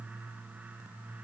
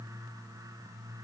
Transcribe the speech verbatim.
(no speech)